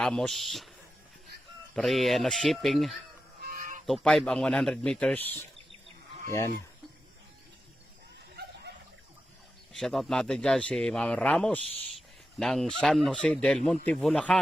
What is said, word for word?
Amos. Pre ano, shipping. two point five ang one hundred meters. Yan. Shoutout natin dyan si Ma'am Ramos ng San Jose del Monte, Bulacan.